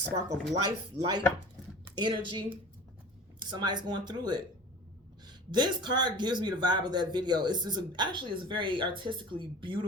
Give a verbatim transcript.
spark of life, light, energy. Somebody's going through it. This card gives me the vibe of that video. It's just a, actually it's very artistically beautiful.